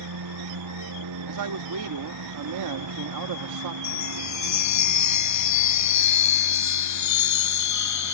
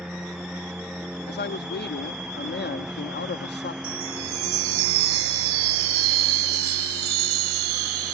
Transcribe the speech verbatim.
As I was waiting, a man came out of a sock.